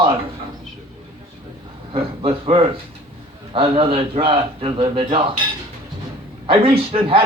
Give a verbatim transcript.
But first, another draught of the Medoc. I reached and had